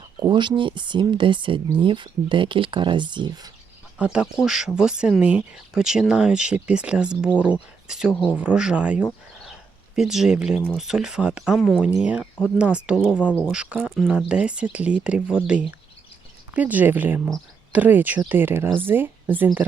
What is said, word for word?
кожні сімдесят днів декілька разів. А також восени, починаючи після збору всього врожаю, підживлюємо сульфат амонія одна столова ложка на десять літрів води. Підживлюємо три-чотири рази з інтервалом